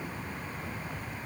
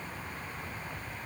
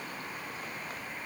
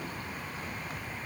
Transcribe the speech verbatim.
(no speech)